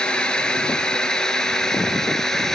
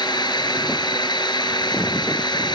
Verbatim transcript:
(no speech)